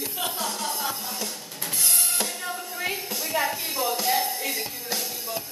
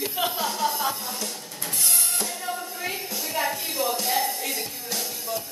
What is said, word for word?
And number three, we got Keyboard Cat. He's a cute little keyboard.